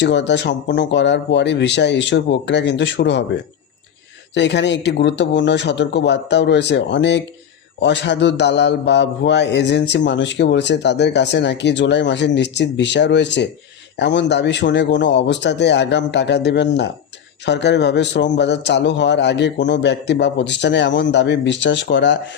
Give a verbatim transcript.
আনুষ্ঠানিকতা সম্পন্ন করার পরই ভিসা ইস্যুর প্রক্রিয়া কিন্তু শুরু হবে। তো এখানে একটি গুরুত্বপূর্ণ সতর্কবার্তাও রয়েছে। অনেক অসাধু দালাল বা ভুয়া এজেন্সি মানুষকে বলেছে তাদের কাছে নাকি জুলাই মাসে নিশ্চিত ভিসা রয়েছে। এমন দাবি শুনে কোনো অবস্থাতে আগাম টাকা দেবেন না। সরকারিভাবে শ্রম বাজার চালু হওয়ার আগে কোনো ব্যক্তি বা প্রতিষ্ঠানে এমন দাবি বিশ্বাস করা